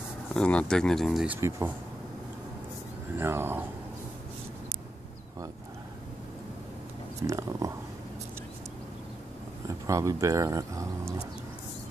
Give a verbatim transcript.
There's no dignity in these people. No. What? No. They probably bear. Uh,